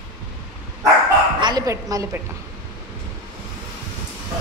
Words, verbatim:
మళ్ళీ పెట్టు మళ్ళీ పెట్టు